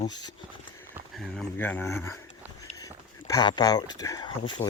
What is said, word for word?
And I'm gonna pop out hopefully